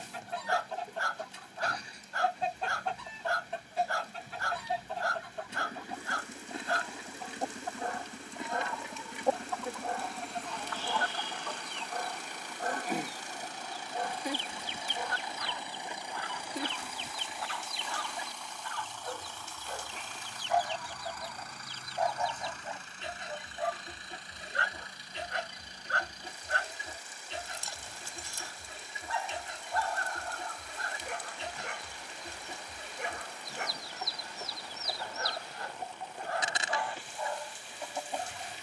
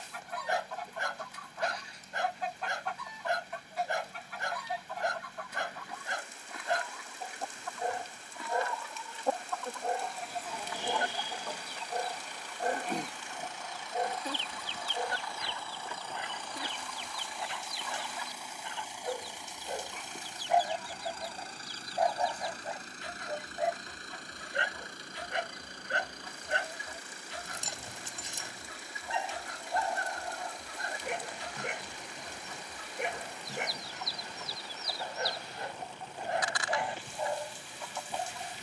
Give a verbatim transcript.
(no speech)